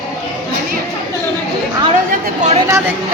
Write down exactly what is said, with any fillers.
আরো যাতে পরে না দেখতে